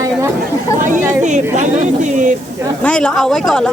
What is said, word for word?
ร้อยยี่สิบร้อยยี่สิบไม่เราเอาไว้ก่อน